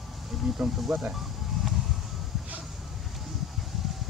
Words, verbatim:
đi trong sông quất này.